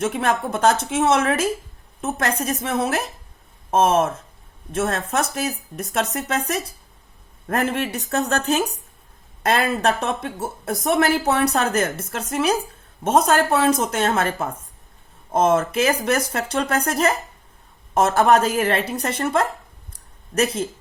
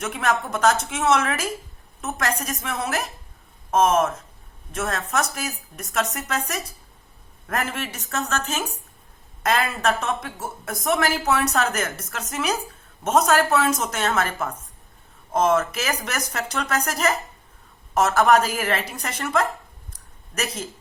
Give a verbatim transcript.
जो कि मैं आपको बता चुकी हूं ऑलरेडी, टू पैसेजेस में होंगे। और जो है first is discursive passage, when we discuss the things and the topic, so many points are there. Discursive means बहुत सारे पॉइंट्स होते हैं हमारे पास। और केस बेस्ड फैक्चुअल पैसेज है। और अब आ जाइए राइटिंग सेशन पर। देखिए